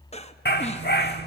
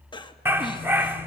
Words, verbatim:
(no speech)